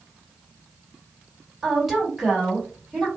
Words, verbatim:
Oh, don't go. You're not